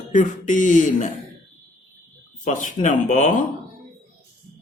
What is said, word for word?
fifteen. First number